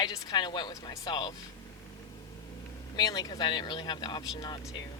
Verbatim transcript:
I just kind of went with myself. Mainly because I didn't really have the option not to.